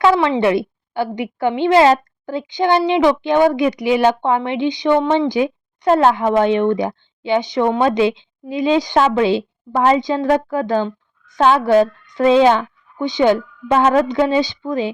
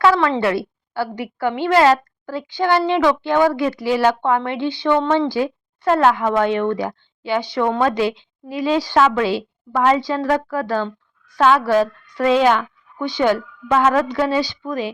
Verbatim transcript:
नमस्कार मंडळी, अगदी कमी वेळात प्रेक्षकांनी डोक्यावर घेतलेला कॉमेडी शो म्हणजे चला हवा येऊ द्या. या शोमध्ये निलेश साबळे, भालचंद्र कदम, सागर, श्रेया, कुशल, भारत गणेश पुरे,